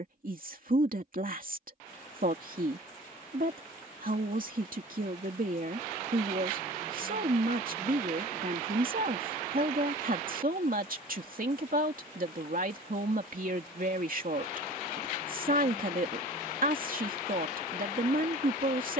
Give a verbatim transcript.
is food at last, thought he. But how was he to kill the bear, who was so much bigger than himself? Helga had so much to think about that the ride home appeared very short. Sank a little as she thought that the man who possessed